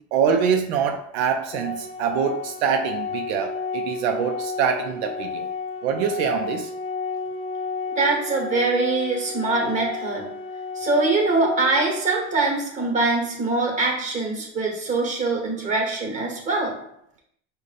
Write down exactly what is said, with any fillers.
always not absence about starting bigger, it is about starting the period. What do you say on this? That's a very smart method. So, you know, I sometimes combine small actions with social interaction as well.